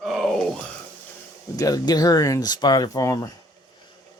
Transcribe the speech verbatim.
Oh, we gotta get her in the Spider Farmer.